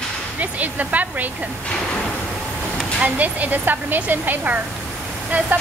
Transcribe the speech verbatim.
This is the fabric, and this is the sublimation paper. The